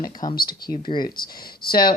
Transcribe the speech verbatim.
when it comes to cubed roots. So